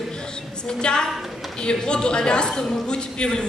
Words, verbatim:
Зняття і воду Аляски, мабуть, півлю.